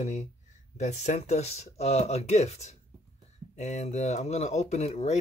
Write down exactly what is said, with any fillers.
that sent us uh, a gift, and uh, I'm gonna open it right